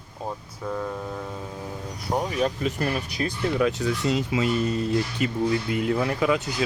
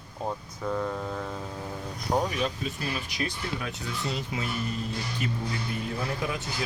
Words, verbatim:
От, що, я плюс-мінус чистий, до речі, зацініть мої, які були білі. Вони, коротше,